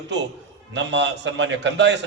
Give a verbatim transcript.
ನಮ್ಮ ಸನ್ಮಾನ್ಯ ಕಂದಾಯ